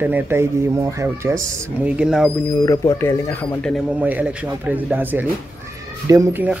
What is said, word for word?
ne tey jii moo xew Thiès muy ginnaaw bi ñu reporté li nga xamante ne moom mooy élection présidentielle yi démb ki nga